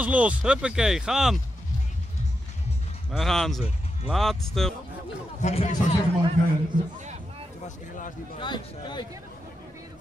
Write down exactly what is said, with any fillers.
Los, huppakee, gaan. Daar gaan ze. Laatste. Ik zou zeggen, maar ik was helaas niet bij. Kijk, kijk.